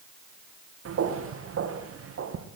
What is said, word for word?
(no speech)